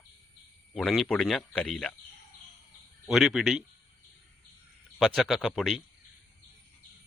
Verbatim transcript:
ഉണങ്ങിപ്പൊടിഞ്ഞ കരിയില, ഒരു പിടി പച്ചക്കക്കപ്പൊടി,